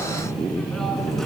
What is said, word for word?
(no speech)